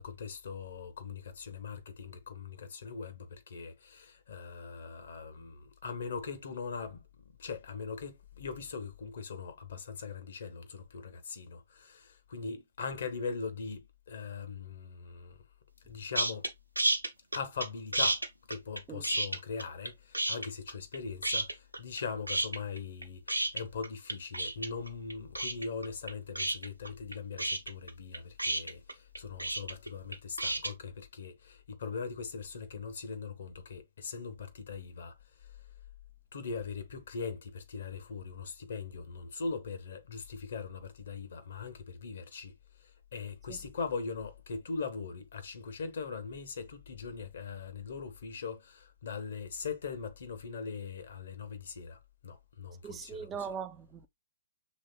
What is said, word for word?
contesto comunicazione marketing e comunicazione web, perché eh, a meno che tu non ha, cioè a meno che io ho visto che comunque sono abbastanza grandicello, non sono più un ragazzino, quindi anche a livello di ehm, diciamo affabilità che po posso creare, anche se ho esperienza, diciamo casomai è un po' difficile. Non, quindi io onestamente penso direttamente di cambiare settore e via, perché sono, sono particolarmente stanco, anche perché il problema di queste persone è che non si rendono conto che, essendo un partita I V A, tu devi avere più clienti per tirare fuori uno stipendio, non solo per giustificare una partita I V A, ma anche per viverci. E questi qua vogliono che tu lavori a cinquecento euro al mese tutti i giorni eh, nel loro ufficio dalle sette del mattino fino alle, alle nove di sera. No, non sì, sì, no,